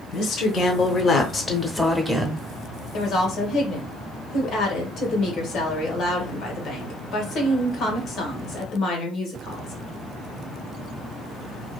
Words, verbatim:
Mister Gamble relapsed into thought again. There was also Higman, who added to the meager salary allowed him by the bank by singing comic songs at the minor music halls.